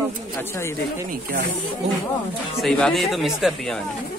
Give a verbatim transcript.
अच्छा ये देखे नहीं क्या है, सही बात है, ये तो मिस कर दिया मैंने।